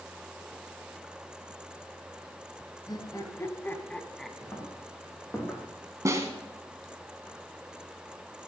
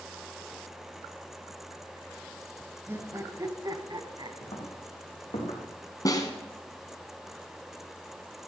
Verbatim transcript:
(no speech)